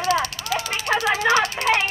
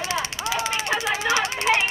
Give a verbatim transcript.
It's because I'm not paying.